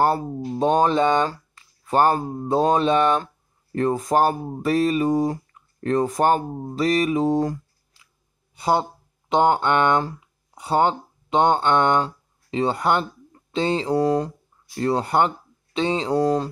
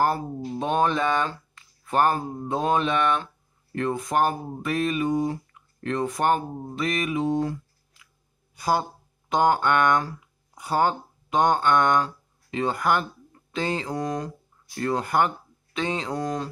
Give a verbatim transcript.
faddala faddala yufaddilu yufaddilu khatta'a khatta'a yuhatti'u yuhatti'u